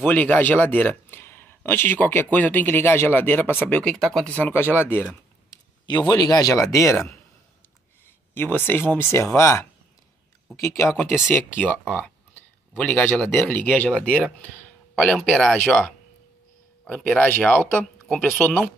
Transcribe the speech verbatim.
Vou ligar a geladeira. Antes de qualquer coisa eu tenho que ligar a geladeira para saber o que está acontecendo com a geladeira. E eu vou ligar a geladeira e vocês vão observar o que, que vai acontecer aqui, ó, ó. Vou ligar a geladeira, liguei a geladeira. Olha a amperagem, ó. A amperagem alta, o compressor não